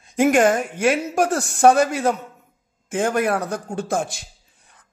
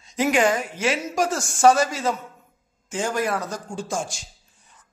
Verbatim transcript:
இங்க எண்பது சதவீதம் தேவையானதை கொடுத்தாச்சு.